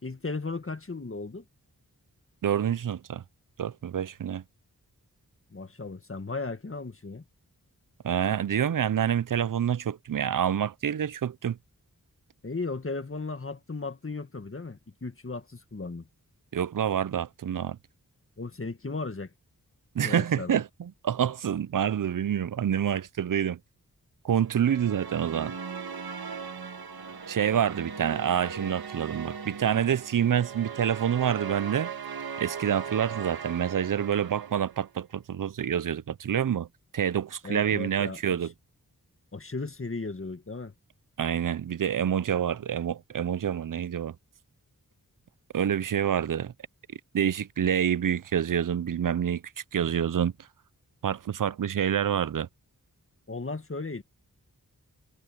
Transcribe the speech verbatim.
İlk telefonu kaç yılında oldu? Dördüncü sınıfta. Dört mü beş mi ne? Maşallah sen bayağı erken almışsın ya. Ee, diyorum ya anneannemin telefonuna çöktüm ya. Almak değil de çöktüm. İyi o telefonla hattın mattın yok tabii değil mi? iki üç yıl hatsız kullandın. Yok la vardı attım da vardı. O seni kim arayacak bu yaşlarda? Olsun vardı bilmiyorum. Annemi açtırdıydım. Kontürlüydü zaten o zaman. Şey vardı bir tane. Aa şimdi hatırladım bak. Bir tane de Siemens'in bir telefonu vardı bende. Eskiden hatırlarsın zaten. Mesajları böyle bakmadan pat pat pat pat pat yazıyorduk hatırlıyor musun? T dokuz Evet klavye mi ne evet ya. açıyorduk? Aş- aşırı seri yazıyorduk değil mi? Aynen. Bir de emoja vardı. Emo, emoja mı neydi o? Öyle bir şey vardı. Değişik L'yi büyük yazıyordun. Bilmem neyi küçük yazıyordun. Farklı farklı şeyler vardı. Onlar şöyleydi.